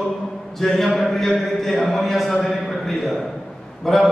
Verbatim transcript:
જે અહીંયા પ્રક્રિયા કરી તે એમોનિયા સાથેની પ્રક્રિયા બરાબર